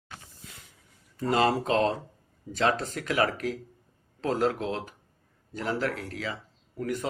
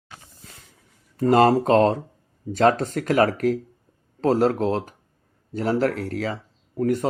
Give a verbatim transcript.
ਨਾਮ ਕੌਰ, ਜੱਟ ਸਿੱਖ ਲੜਕੀ, ਭੁੱਲਰ ਗੋਤ, ਜਲੰਧਰ ਏਰੀਆ, ਉੱਨੀ ਸੌ